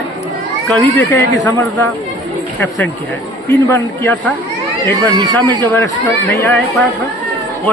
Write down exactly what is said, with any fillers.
कभी देखे हैं कि समर्थ एब्सेंट किया है, तीन बार किया था। एक बार निशा में जब अरेस्ट नहीं आया पाया था